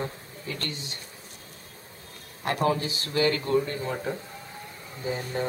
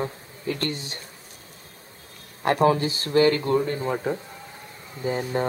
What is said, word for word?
it is I found this very good inverter. Then uh,